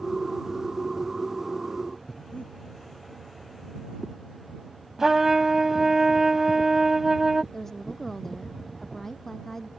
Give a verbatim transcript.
There's a little girl there, a bright black-eyed